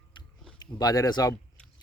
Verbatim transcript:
বাজারে সব